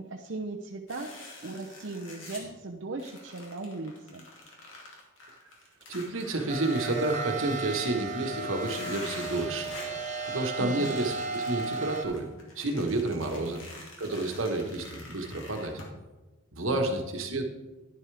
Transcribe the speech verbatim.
Осенние цвета у растений держатся дольше, чем на улице. В теплицах и зимних садах оттенки осенних листьев обычно держатся дольше, потому что там нет изменения температуры, сильного ветра и мороза, которые заставляют листья быстро опадать. Влажность и свет